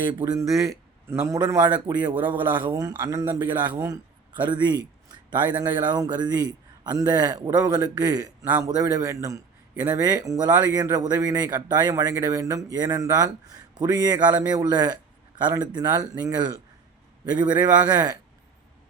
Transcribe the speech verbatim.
புரிந்து நம்முடன் வாழக்கூடிய உறவுகளாகவும் அண்ணன் தம்பிகளாகவும் கருதி தாய் தங்கைகளாகவும் கருதி அந்த உறவுகளுக்கு நாம் உதவிட வேண்டும். எனவே உங்களால் இயன்ற உதவியினை கட்டாயம் வழங்கிட வேண்டும். ஏனென்றால் குறுகிய காலமே உள்ள காரணத்தினால் நீங்கள் வெகு விரைவாக